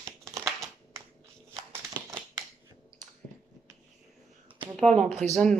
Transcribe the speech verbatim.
On parle d'emprisonnement.